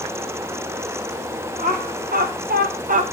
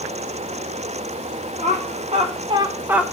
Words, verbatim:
(no speech)